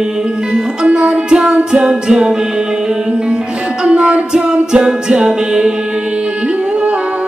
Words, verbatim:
I'm not a dumb, dumb dummy. I'm not a dumb, dumb dummy.